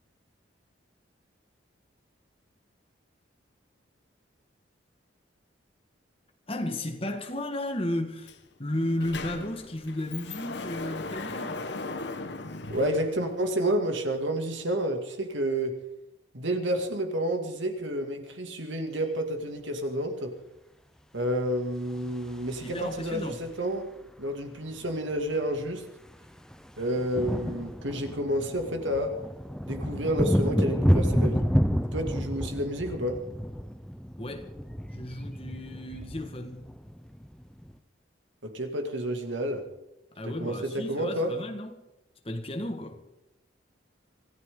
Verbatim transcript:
Ah, mais c'est pas toi là, le, le, le babos qui joue de la musique euh, italien. Ouais, exactement. Non, c'est moi. Moi, je suis un grand musicien. Euh, Tu sais que dès le berceau, mes parents disaient que mes cris suivaient une gamme pentatonique ascendante. Euh, mais c'est C'est qu'à hyper partir de l'âge de impressionnant. sept ans, lors d'une punition ménagère injuste, euh, que j'ai commencé en fait à découvrir l'instrument qui allait bouleverser ma vie. Toi, tu joues aussi de la musique ou pas? Ouais, je joue du xylophone. Ok, pas très original. Ah T'as ouais, bah commencé, t'as si, ça comment va, c'est pas toi? mal, non? C'est pas du piano, quoi.